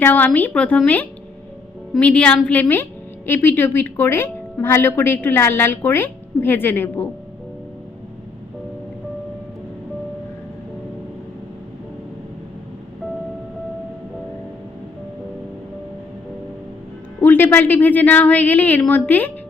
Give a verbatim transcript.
এটাও আমি প্রথমে মিডিয়াম ফ্লেমে এপিট ওপিট করে ভালো করে একটু লাল লাল করে ভেজে নেব। উল্টে পাল্টে ভেজে নেওয়া হয়ে গেলে এর মধ্যে